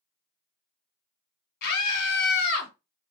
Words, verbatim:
(no speech)